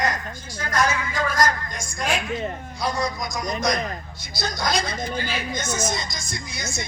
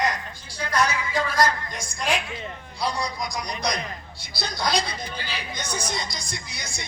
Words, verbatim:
शिक्षण झाले म्हणजे येस करेक्ट. हा महत्वाचा मुद्दा आहे. शिक्षण झाले म्हणजे एसएससी एचएससी बीएससी